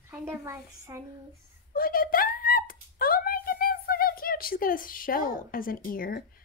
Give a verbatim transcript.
Kind of like Sunny's. Look at that! Oh my goodness, look how cute. She's got a shell as an ear.